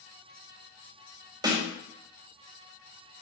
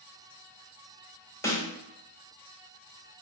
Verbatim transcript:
(no speech)